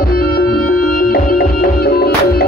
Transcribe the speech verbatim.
(no speech)